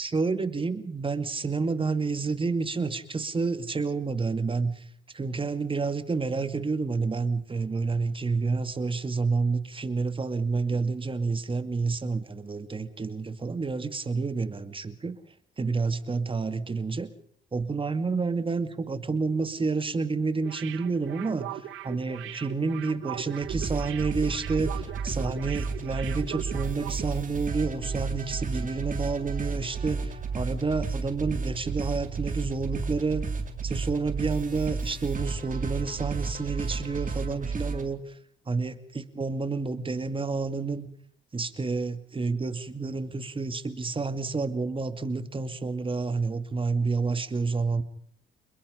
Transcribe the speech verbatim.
Şöyle diyeyim, ben sinemada hani izlediğim için açıkçası şey olmadı hani ben, çünkü hani birazcık da merak ediyordum hani ben e, böyle hani İkinci Dünya Savaşı zamanındaki filmleri falan elimden geldiğince hani izleyen bir insanım yani, böyle denk gelince falan birazcık sarıyor beni hani, çünkü de birazcık daha tarih girince. Oppenheimer'da hani ben çok atom bombası yarışını bilmediğim için bilmiyordum ama hani filmin bir başındaki sahneyle işte sahne verdikçe sonunda bir sahne oluyor. O sahne ikisi birbirine bağlanıyor işte. Arada adamın yaşadığı hayatındaki zorlukları işte sonra bir anda işte onun sorgulanış sahnesine geçiriyor falan filan, o hani ilk bombanın o deneme anının işte e, göz görüntüsü, işte bir sahnesi var bomba atıldıktan sonra hani Oppenheimer yavaşlıyor zaman.